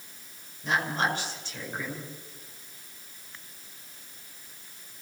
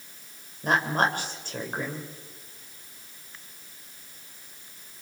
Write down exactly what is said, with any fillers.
Not much, said Terry Grimm.